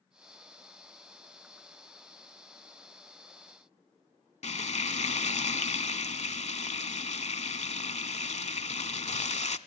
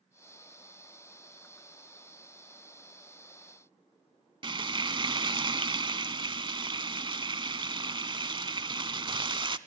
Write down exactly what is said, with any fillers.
(no speech)